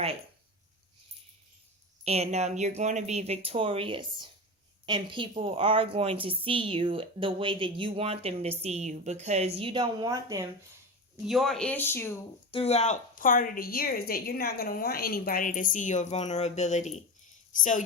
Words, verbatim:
right. And um, you're going to be victorious. And people are going to see you the way that you want them to see you, because you don't want them. Your issue throughout part of the year is that you're not going to want anybody to see your vulnerability. So